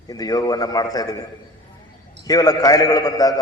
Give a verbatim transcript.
ಇಂದು ಯೋಗವನ್ನ ಮಾಡ್ತಾ ಇದ್ದೀವಿ. ಕೇವಲ ಕಾಯಿಲೆಗಳು ಬಂದಾಗ